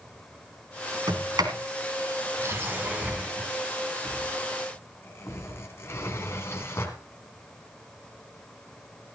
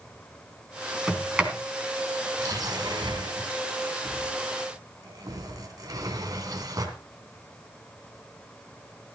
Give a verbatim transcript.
(no speech)